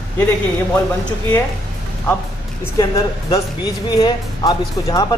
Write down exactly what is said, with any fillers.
ये देखिए ये बॉल बन चुकी है। अब इसके अंदर दस बीज भी है, आप इसको जहाँ पर